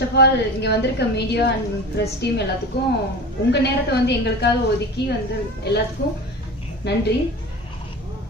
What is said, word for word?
First of all, இங்க வந்திருக்க media and press team எல்லாத்துக்கும் உங்க நேரத்தை வந்து எங்களுக்காக ஒதுக்கி வந்து எல்லாத்துக்கும் நன்றி.